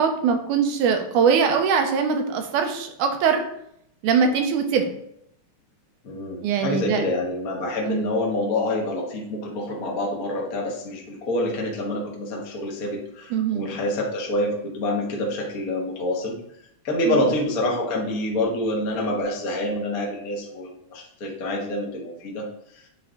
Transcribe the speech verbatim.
ما تكونش قوية أوي عشان ما تتأثّرش أكتر لمّا تمشي وتسيبها. إمم، حاجة يعني زي كده، ده يعني ما باحب إن هو الموضوع آه يبقى لطيف، ممكن نخرج مع بعض مرّة بتاع، بس مش بالقوة اللي كانت لمّا أنا كنت مثلًا في شغل ثابت اهم. والحياة ثابتة شوية، فكنت باعمل كده بشكل متواصل. كان بيبقى إمم. لطيف بصراحة، وكان بي برضه إن أنا ما ابقاش زهقان وإن أنا أقابل ناس، والنشاطات الاجتماعية دي دايمًا بتبقى مفيدة.